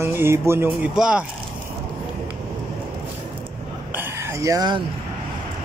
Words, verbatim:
Ang ibon yung iba. Ayan.